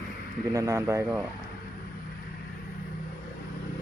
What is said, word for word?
อยู่นานๆไปก็